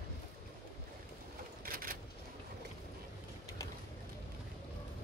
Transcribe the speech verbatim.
(no speech)